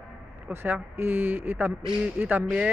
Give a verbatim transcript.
O sea, y, y, tam, y, y también